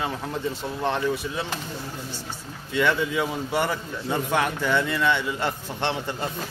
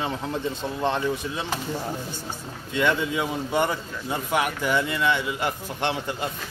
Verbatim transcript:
محمد صلى الله عليه وسلم. في هذا اليوم المبارك نرفع تهانينا إلى الأخ فخامة الأخ